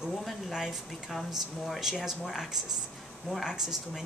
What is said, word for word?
woman life becomes more, she has more access, more access to many